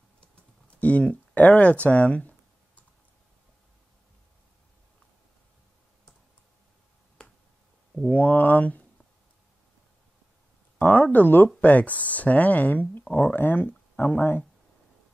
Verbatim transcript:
in area ten, one, are the loopbacks same, or am am I